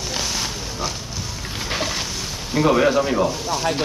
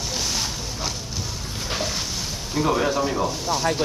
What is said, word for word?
應該會啊，心呢個。